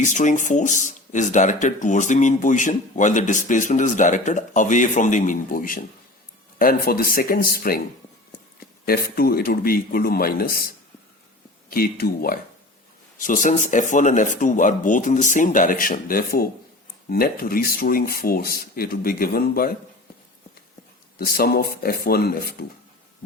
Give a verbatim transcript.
Restowing force is directed towards the mean position while the displacement is directed away from the mean position. And for the second spring, F two, it would be equal to minus K two Y. So since F one and F two are both in the same direction, therefore net restoring force, it would be given by the sum of F one and F two.